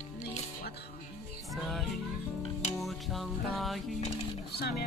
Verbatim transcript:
那一坨糖。上面